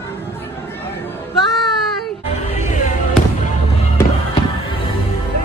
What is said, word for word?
Bye.